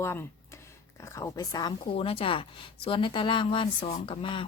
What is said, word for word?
รวมก็เข้าไปสามคู่นะจ๊ะส่วนในตารางวันสองกับมา